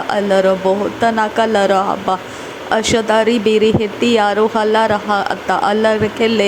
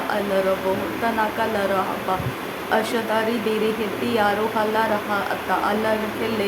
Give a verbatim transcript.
अलर बहुत नाका लर हबा अशदारी बेरी हेती यारो हला रहा अता अलर के ले